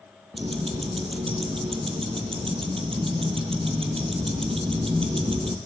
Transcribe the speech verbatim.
(no speech)